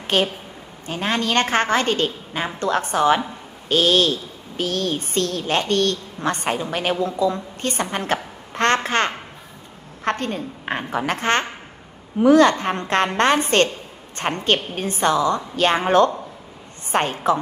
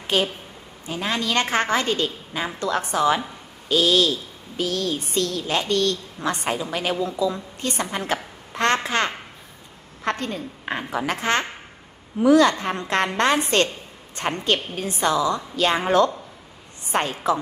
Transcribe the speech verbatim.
เก็บในหน้านี้นะคะก็ให้เด็กๆนำตัวอักษร A B C และ D มาใส่ลงไปในวงกลมที่สัมพันธ์กับภาพค่ะภาพที่หนึ่งอ่านก่อนนะคะเมื่อทำการบ้านเสร็จฉันเก็บดินสอยางลบใส่กล่อง